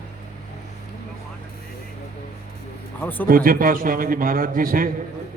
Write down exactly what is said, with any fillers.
पूज्यपाद स्वामी जी महाराज जी से